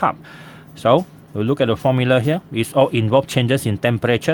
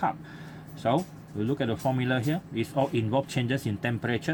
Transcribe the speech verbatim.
top. So we look at the formula here. It's all involved changes in temperature.